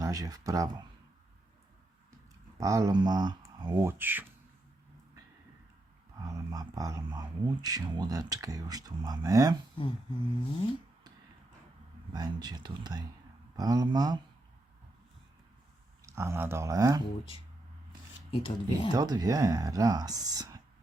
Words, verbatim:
Na razie w prawo. Palma, Łódź. Palma, Palma, Łódź. Łódeczkę już tu mamy. Mhm. Będzie tutaj Palma. A na dole Łódź. I to dwie. I to dwie. Raz.